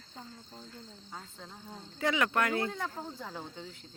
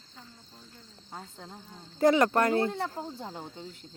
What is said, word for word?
चांगला पाऊस झाला असं ना. त्यांना पाणी पाऊस झाला होता दिवशी